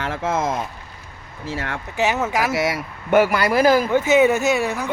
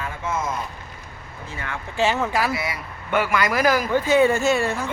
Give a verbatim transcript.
แล้วก็นี่นะครับตะแกรงเหมือนกันตะแกรงเบิกใหม่มือหนึ่งเฮ้ยเท่เลยเท่เลยทั้ง